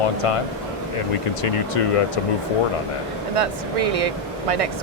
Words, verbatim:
long time, and we continue to uh, to move forward on that. And that's really my next